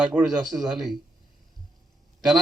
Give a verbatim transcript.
लागवड जास्त झाली त्यांना